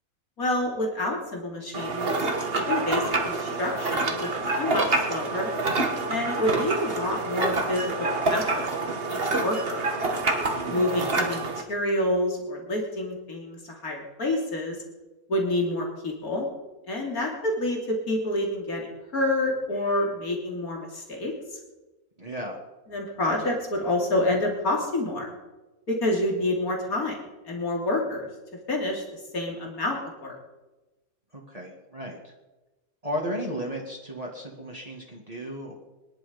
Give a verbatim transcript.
Well, without simple machines, even basic construction would feel slower and it would need a lot more physical effort from each worker. Moving heavy materials or lifting things to higher places would need more people, and that could lead to people even getting hurt or making more mistakes. And then projects would also end up costing more because you'd need more time and more workers to finish the same amount of work. Okay, right. Are there any limits to what simple machines can do?